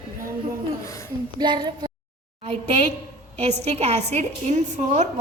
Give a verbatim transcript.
Brown, brown color. Blur. I take acetic acid in four